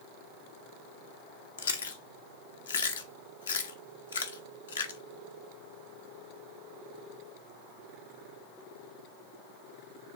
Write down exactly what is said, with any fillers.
(no speech)